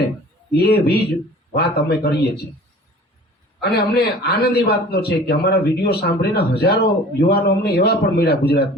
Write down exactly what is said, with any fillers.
એવી જ વાત અમે કરીએ છીએ અને અમને આનંદ એ વાતનો છે કે અમારા વિડીયો સાંભળીને હજારો યુવાનો અમને એવા પણ મળ્યા ગુજરાત